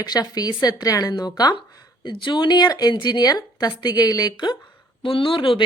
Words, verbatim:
അപേക്ഷാ ഫീസ് എത്രയാണെന്ന് നോക്കാം. ജൂനിയർ എഞ്ചിനീയർ തസ്തികയിലേക്ക് മുന്നൂറ് രൂപ